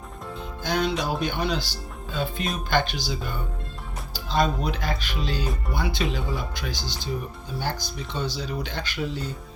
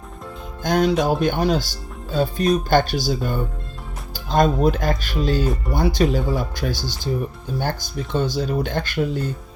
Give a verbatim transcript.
And I'll be honest, a few patches ago I would actually want to level up Traces to the max, because it would actually